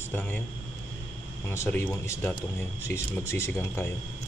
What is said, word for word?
isda ngayon. Mga sariwang isda to ngayon. Sis, magsisigang tayo.